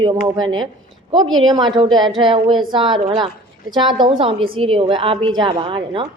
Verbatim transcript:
မဟုတ်ဘဲနဲ့ကိုယ့်ပြည်တွင်းမှာထုတ်တဲ့အထက်ဝယ်စားတော့ဟလားတခြားသုံးဆောင်ပစ္စည်းတွေကိုပဲအားပေးကြပါတဲ့နော်